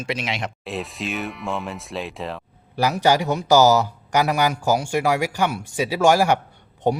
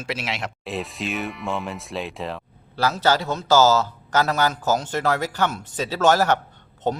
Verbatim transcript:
เป็นยังไงครับ A few moments later หลังจากที่ผมต่อการทำงานของ Solenoid Wacom เสร็จเรียบร้อยแล้วครับผม